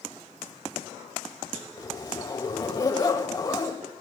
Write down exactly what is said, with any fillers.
(no speech)